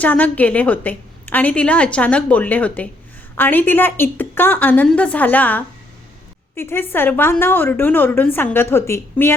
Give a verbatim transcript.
अचानक गेले होते आणि तिला अचानक बोलले होते आणि तिला इतका आनंद झाला. तिथे सर्वांना ओरडून ओरडून सांगत होती, मी